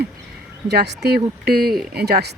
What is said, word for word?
ಜಾಸ್ತಿ ಹುಟ್ಟಿ ಜಾಸ್ತಿ